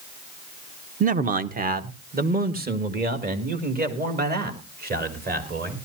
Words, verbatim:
Never mind, Tab. The moon soon will be up and you can get warm by that, shouted the fat boy.